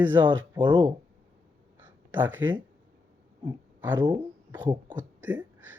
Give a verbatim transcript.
যাওয়ার পরও তাকে আরও ভোগ করতে